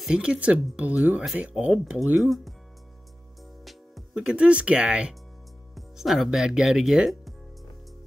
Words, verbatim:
think it's a blue. Are they all blue? Look at this guy. It's not a bad guy to get.